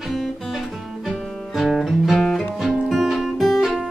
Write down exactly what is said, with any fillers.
(no speech)